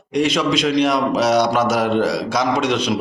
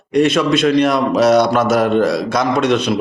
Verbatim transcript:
এইসব বিষয় নিয়ে আপনাদের গান পরিদর্শন